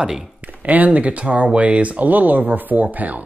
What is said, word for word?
body. And the guitar weighs a little over four pounds.